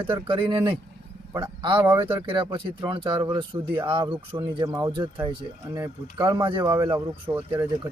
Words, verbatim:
વાવેતર કરીને નહીં પણ આ વાવેતર કર્યા પછી ત્રણ ચાર વર્ષ સુધી આ વૃક્ષોની જે માવજત થાય છે અને ભૂતકાળમાં જે વાવેલા વૃક્ષો અત્યારે જે